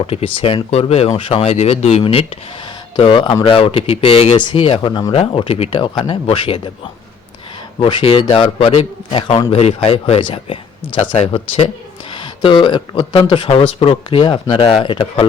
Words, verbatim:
OTP send করবে এবং সময় দেবে দুই মিনিট। তো আমরা ওটিপি পেয়ে গেছি, এখন আমরা ওটিপিটা ওখানে বসিয়ে দেব। বসিয়ে দেওয়ার পরে অ্যাকাউন্ট ভেরিফাই হয়ে যাবে, যাচাই হচ্ছে। তো অত্যন্ত সহজ প্রক্রিয়া, আপনারা এটা ফলো